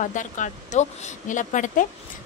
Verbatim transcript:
ఆధార్ కార్డ్తో నిలబడితే